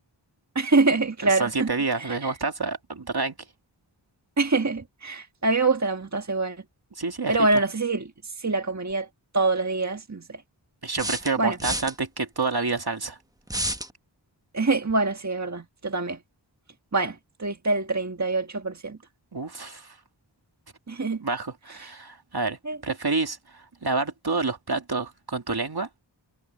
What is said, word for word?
Son Claro. siete días de mostaza, tranqui. A mí me gusta la mostaza igual. Sí, sí, es Pero bueno, no rica. sé si, si la comería todos los días, no sé. Yo prefiero Bueno, mostaza antes que toda la vida salsa. bueno, sí, es verdad. Yo también. Bueno, tuviste el treinta y ocho por ciento. Uf, bajo. A ver, ¿preferís lavar todos los platos con tu lengua